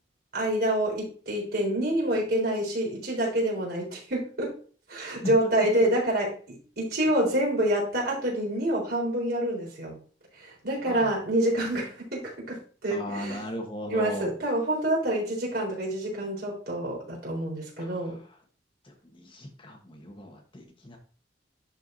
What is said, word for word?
間を行っていて、ににも行けないし、いちだけでもないっていう状態で、だから、いいちを全部やった後ににを半分やるんですよ。だからにじかんぐらいかかってああ、なるほいます。ど。多分ほんとだったらいちじかんとかいちじかんちょっとだと思うんですけど。ああ、でもにじかんもヨガはできな